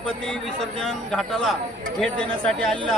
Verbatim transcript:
गणपती विसर्जन घाटाला भेट देण्यासाठी आलेला